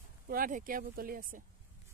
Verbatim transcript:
পুৰা ঢেকীয়া বুটলি আছে।